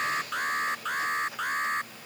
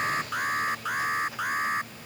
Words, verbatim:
(no speech)